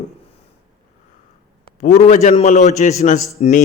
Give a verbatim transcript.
పూర్వజన్మలో చేసిన నీ